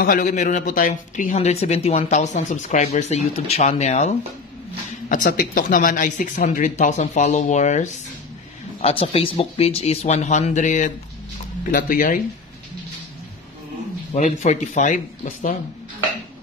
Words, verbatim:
Mga kalugay, meron na po tayong three hundred seventy-one thousand subscribers sa YouTube channel. At sa TikTok naman ay six hundred thousand followers. At sa Facebook page is one hundred, pila to yay? one forty-five, basta.